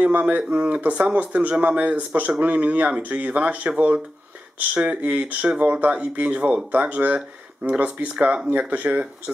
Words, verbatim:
Mamy to samo z tym, że mamy z poszczególnymi liniami, czyli dwanaście wolt, trzy wolt i pięć wolt, tak, że rozpiska, jak to się